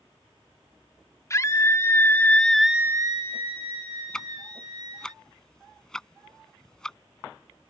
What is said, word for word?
(no speech)